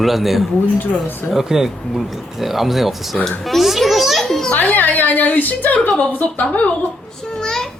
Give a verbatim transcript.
몰랐네요. 뭔 줄 알았어요? 어, 그냥, 물, 그냥 아무 생각 없었어요. 식물? 아니 아니 아니 아니 진짜로 가봐 무섭다. 빨리 먹어. 식물?